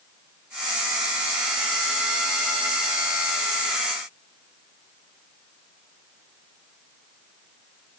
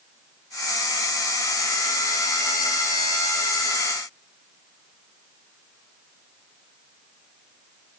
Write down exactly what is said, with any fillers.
(no speech)